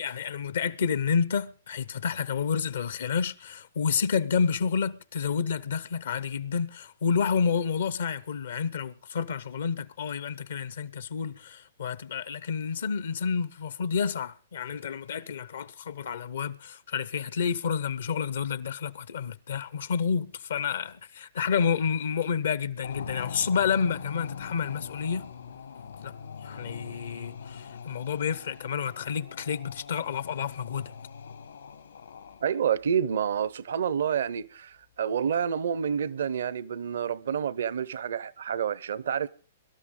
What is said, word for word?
يعني انا متاكد ان انت هيتفتح لك ابواب رزق انت ما تتخيلهاش، وسكك جنب شغلك تزود لك دخلك عادي جدا. والواحد مو- موضوع سعي كله، يعني انت لو قصرت على شغلانتك اه يبقى انت كده انسان كسول وهتبقى. لكن الانسان انسان المفروض يسعى. يعني انت انا متاكد انك لو قعدت تخبط على الابواب مش عارف ايه هتلاقي فرص جنب شغلك تزود لك دخلك وهتبقى مرتاح ومش مضغوط. فانا ده حاجه م- مؤمن بيها جدا جدا يعني، خصوصا بقى لما كمان تتحمل المسؤوليه. لا يعني الموضوع بيفرق كمان، وهتخليك بتلاقيك بتشتغل اضعاف اضعاف مجهودك. ايوه اكيد، ما سبحان الله يعني. والله انا مؤمن جدا يعني بان ربنا ما بيعملش حاجه حاجه وحشه، انت عارف.